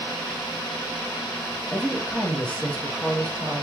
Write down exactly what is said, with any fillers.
I think it kind of makes sense for college time.